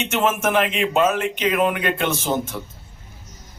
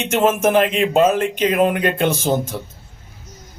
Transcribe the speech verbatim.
ನೀತಿವಂತನಾಗಿ ಬಾಳ್ಲಿಕ್ಕೆ ಅವನಿಗೆ ಕಲಿಸುವಂಥದ್ದು.